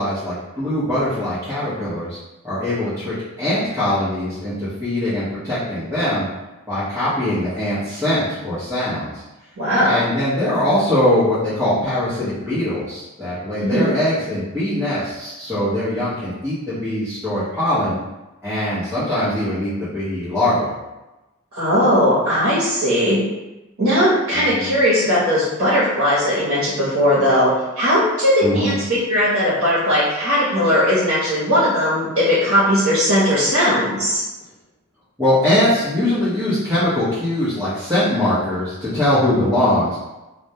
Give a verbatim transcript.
like blue butterfly caterpillars are able to trick ant colonies into feeding and protecting them by copying the ant's scent or sounds. Wow. And then there are also what they call parasitic beetles that lay their Mm. eggs in bee nests so their young can eat the bee's stored pollen and sometimes even eat the bee larvae. Oh, I see. Now I'm kind of curious about those butterflies that you mentioned before, though. How do the hmm ants figure out that a butterfly caterpillar isn't actually one of them if it copies their scent or sounds? Well, ants usually use chemical cues like scent markers to tell who belongs,